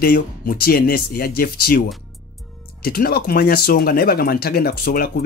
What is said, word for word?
deyo mu T N S ya Jeff Chiwa tetunaba kumanya songa naye bagamba ntagenda kusobola